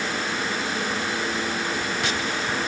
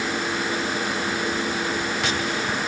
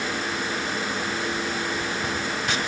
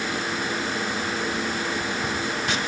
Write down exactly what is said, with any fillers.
(no speech)